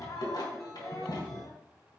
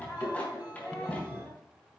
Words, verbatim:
(no speech)